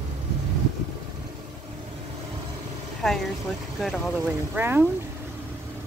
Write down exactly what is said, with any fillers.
Tires look good all the way around.